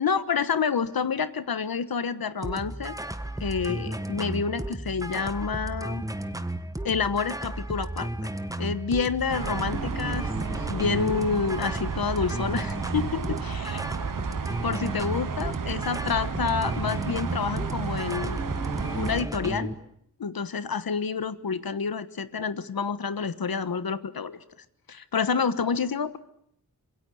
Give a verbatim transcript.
No, pero esa me gustó. Mira que también hay historias de romances. Eh, me vi una que se llama El amor es capítulo aparte. Es bien de románticas, bien así toda dulzona. Por si te gusta, esa trata, más bien trabajan como en una editorial. Entonces hacen libros, publican libros, etcétera. Entonces va mostrando la historia de amor de los protagonistas. Por eso me gustó muchísimo.